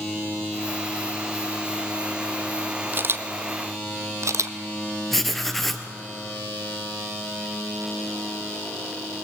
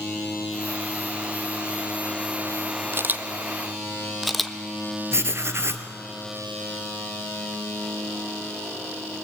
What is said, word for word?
(no speech)